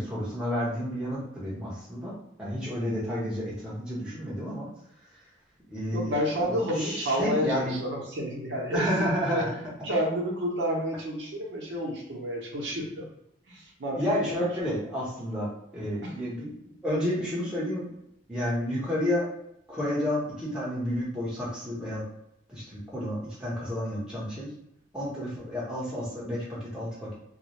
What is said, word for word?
sorusuna verdiğim bir yanıttı benim aslında. Yani hiç öyle detaylıca, etraflıca düşünmedim ama Yok, ben şu anda konuyu çalmaya çalışıyorum seni yani. Kendimi kurtarmaya çalışıyorum ve şey oluşturmaya çalışıyorum. Yani şöyle aslında e, öncelikle şunu söyleyeyim, yani yukarıya koyacağın iki tane büyük boy saksı veya işte kocaman iki tane kazanan yapacağın şey alt tarafı, yani alsa alsa beş paket altı paket